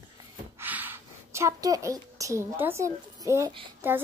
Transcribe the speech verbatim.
Chapter eighteen. Doesn't fit, doesn't